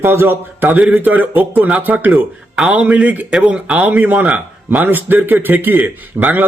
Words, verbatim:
হেফাজত তাদের ভিতরে ঐক্য না থাকলেও আওয়ামী লীগ এবং আওয়ামী মানা মানুষদেরকে ঠেকিয়ে বাংলা